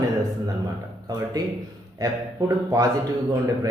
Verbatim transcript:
నిలుస్తుంది అనమాట. కాబట్టి ఎప్పుడు పాజిటివ్గా ఉండే